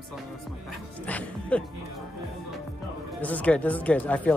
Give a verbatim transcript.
Selling the rest of my past. This is good. This is good. I feel